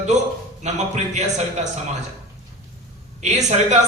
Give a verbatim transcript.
ನಮ್ಮ ಪ್ರೀತಿಯ ಸವಿತಾ ಸಮಾಜ. ಈ ಸವಿತಾ